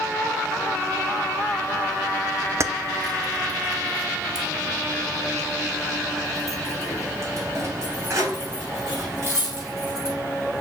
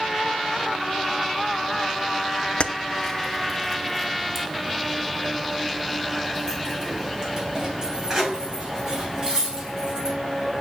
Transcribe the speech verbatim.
(no speech)